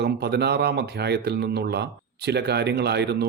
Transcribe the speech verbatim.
പതിനാറാം അധ്യായത്തിൽ നിന്നുള്ള ചില കാര്യങ്ങളായിരുന്നു